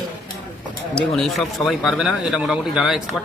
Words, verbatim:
দেখুন এই সব সবাই পারবে না, এটা মোটামুটি যারা এক্সপার্ট